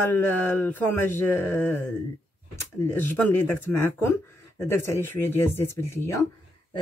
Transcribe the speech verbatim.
الفرماج الجبن اللي درت معكم، درت عليه شويه ديال الزيت بلديه.